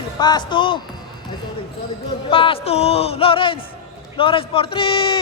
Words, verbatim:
Pass to. Pass to Lawrence. Lawrence for three.